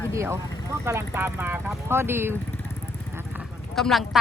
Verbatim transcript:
ทีเดียวก็กำลังตามมาครับพอดีนะคะกำลัง